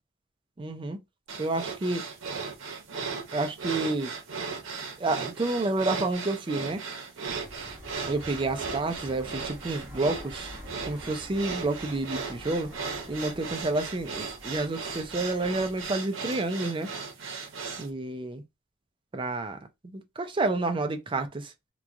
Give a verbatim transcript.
Uhum. Eu acho que. Eu acho que. Ah, tu não lembra da forma que eu fiz, né? Eu peguei as cartas, aí eu fiz tipo uns blocos, como se fosse bloco de, de tijolo, e montei com ela assim. E as outras pessoas, elas geralmente fazem triângulos, né? E. Pra. Castelo normal de cartas.